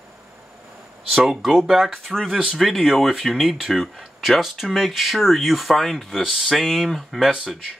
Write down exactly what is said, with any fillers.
So go back through this video if you need to, just to make sure you find the same message.